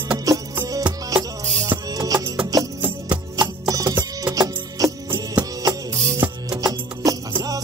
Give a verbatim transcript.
(no speech)